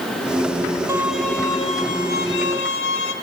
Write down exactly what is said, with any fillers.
(no speech)